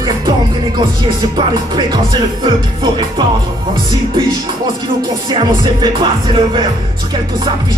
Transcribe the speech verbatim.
Répandre et négocier, c'est pas l'esprit quand c'est le feu qu'il faut répandre. En six piges, en ce qui nous concerne, on s'est fait passer le verre sur quelques affiches.